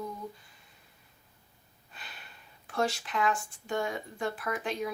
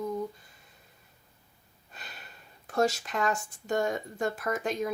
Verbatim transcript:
push past the the part that you're